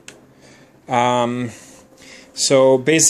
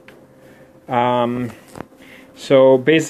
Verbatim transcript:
Um, so basically